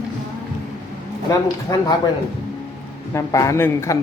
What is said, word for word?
น้ำคั้นพักไปหนึ่งน้ำปลาหนึ่งคัน